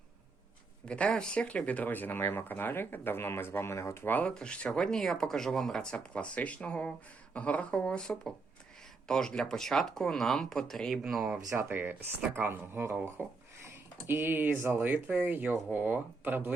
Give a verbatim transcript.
Вітаю всіх, любі друзі, на моєму каналі. Давно ми з вами не готували, тож сьогодні я покажу вам рецепт класичного горохового супу. Тож для початку нам потрібно взяти стакан гороху і залити його приблизно